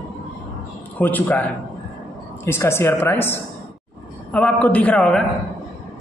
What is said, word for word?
हो चुका है इसका शेयर प्राइस। अब आपको दिख रहा होगा